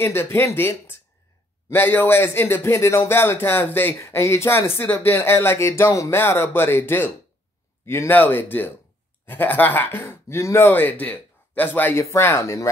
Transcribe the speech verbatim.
independent. Now your ass independent on Valentine's Day, and you're trying to sit up there and act like it don't matter, but it do. You know it do. You know it do. That's why you're frowning, right?